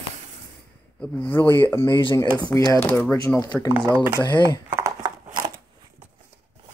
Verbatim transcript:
It'd be really amazing if we had the original freaking Zelda, but hey.